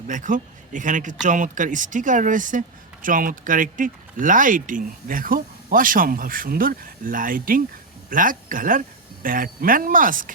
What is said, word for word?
দেখো এখানে একটি চমৎকার স্টিকার রয়েছে, চমৎকার একটি লাইটিং, দেখো অসম্ভব সুন্দর lighting, black colour Batman mask.